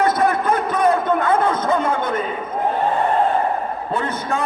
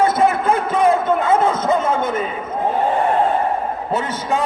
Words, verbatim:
একজন আদর্শ নাগরিক পরিষ্কার